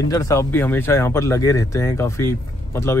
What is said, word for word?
ranger साहब भी हमेशा यहाँ पर लगे रहते हैं, काफी मतलब